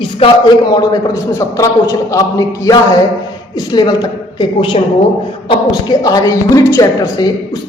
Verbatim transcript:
इसका एक model paper जिसमें सत्रह क्वेश्चन आपने किया है इस लेवल तक के क्वेश्चन को, अब उसके आगे यूनिट चैप्टर से उस